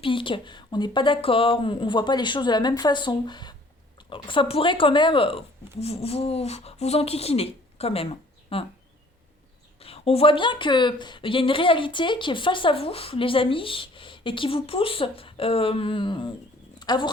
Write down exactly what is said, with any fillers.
pique, on n'est pas d'accord, on ne voit pas les choses de la même façon. Ça pourrait quand même vous, vous, vous enquiquiner, quand même. Hein. On voit bien qu'il y a une réalité qui est face à vous, les amis, et qui vous pousse euh, à vous